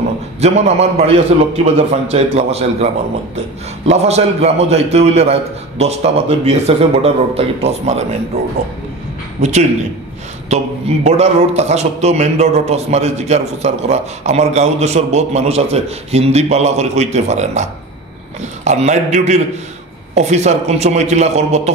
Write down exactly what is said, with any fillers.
যেমন আমার বাড়ি আছে লক্ষ্মীবাজার পঞ্চায়েত লাফাশাইল গ্রামের মধ্যে। লাফাশাইল গ্রামও যাইতে হইলে রাত দশটা বাদে বিএসএফ এর বর্ডার রোড থেকে টস মারে মেইন রোড, বুঝছেন নি? তো বর্ডার রোড থাকা সত্ত্বেও মেইন রোড টস মারে জিকার প্রচার করা। আমার গাঁও দেশের বহুত মানুষ আছে হিন্দি পালা করে কইতে পারে না, আর নাইট ডিউটির অফিসার কোন সময় কিলা করবো